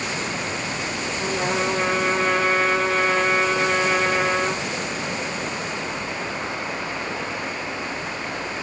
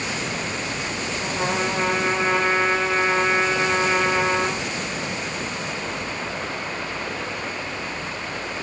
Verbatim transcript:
(no speech)